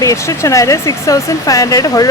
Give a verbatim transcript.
ಎಷ್ಟು ಚೆನ್ನಾಗಿದೆ. Six thousand five hundred